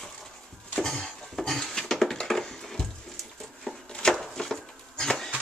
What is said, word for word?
(no speech)